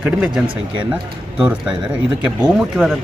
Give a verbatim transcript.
ಕಡಿಮೆ ಜನಸಂಖ್ಯೆಯನ್ನು ತೋರಿಸ್ತಾ ಇದ್ದಾರೆ. ಇದಕ್ಕೆ ಬಹುಮುಖ್ಯವಾದ